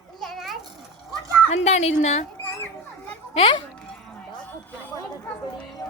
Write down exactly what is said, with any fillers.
എന്താണ് ഇരുന്ന ഏ